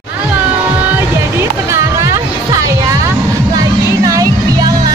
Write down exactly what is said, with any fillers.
Halo, jadi sekarang saya lagi naik piala